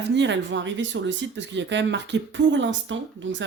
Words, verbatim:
venir, elles vont arriver sur le site parce qu'il y a quand même marqué pour l'instant, donc ça